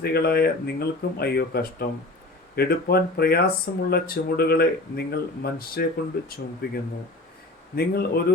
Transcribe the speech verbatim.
സ്ത്രീകളായ നിങ്ങൾക്കും അയ്യോ കഷ്ടം. എടുപ്പാൻ പ്രയാസമുള്ള ചുമടുകളെ നിങ്ങൾ മനുഷ്യരെ കൊണ്ട് ചുമപ്പിക്കുന്നു. നിങ്ങൾ ഒരു